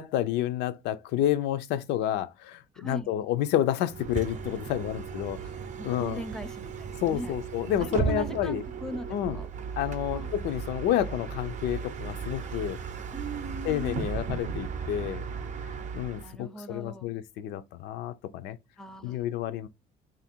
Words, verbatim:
った理由になったクレームをした人が、なはい。んとお店を出さしてくれるってこと最後あるんですけど、うどんん。でん返しみたいなそうそね。うそう。でもそれもやっ同じぱり感覚なんでうん、すか？あの、特にその親子の関係とかがすごくうー丁寧にん。描かれていて、うん、すなるごくそれはそほど。れで素敵だったなとかね、ああ。色々あり